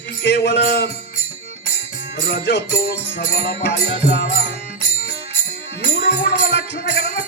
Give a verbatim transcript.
केवळ रजतो सबळ माया जाळा मूळ गुण लक्षण